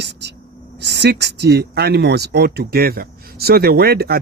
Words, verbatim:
sixty animals altogether. So the word